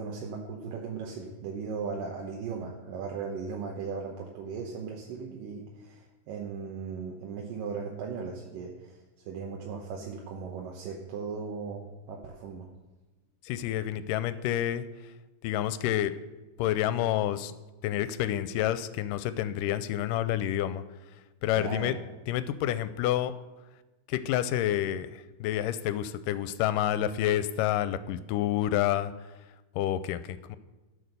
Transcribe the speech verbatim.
No sé más cultura que en Brasil, debido a la, al idioma, a la barrera del idioma, que ya hablan portugués en Brasil y en, en México hablan español, así que sería mucho más fácil como conocer todo más profundo. Sí, sí, definitivamente, digamos que podríamos tener experiencias que no se tendrían si uno no habla el idioma. Pero a ver, claro. dime, dime tú, por ejemplo, ¿qué clase de, de viajes te gusta? ¿Te gusta más la fiesta, la cultura o qué? Okay, ¿cómo?